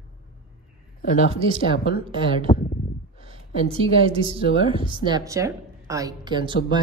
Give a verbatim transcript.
And after this, tap on add. And see guys, this is our Snapchat icon. So bye.